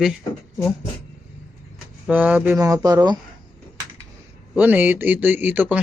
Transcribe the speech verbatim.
Oh. Grabe mga paro. Oh, ito, ito, ito pang